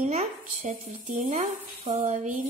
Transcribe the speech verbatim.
četvrtina, polovina,